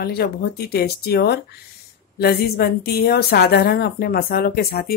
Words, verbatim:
जो बहुत ही टेस्टी और लजीज बनती है और साधारण अपने मसालों के साथ ही